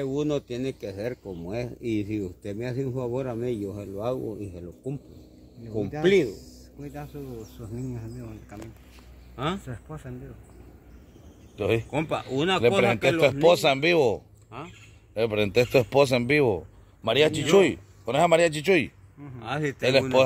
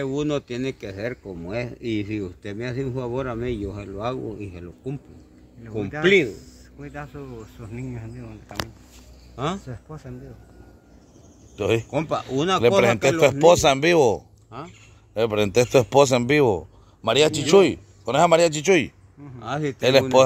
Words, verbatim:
Uno tiene que ser como es, y si usted me hace un favor a mí, yo se lo hago y se lo cumplo. Cumplido. Cuida a sus, sus niños en el camino. ¿Ah? Su esposa en vivo. ¿Sí? Compa, una Le cosa presenté que a tu esposa niños... en vivo. ¿Ah? Le presenté a tu esposa en vivo. María Chichuy. ¿Conoces a María Chichuy? Uh-huh. Ah, sí, el esposo.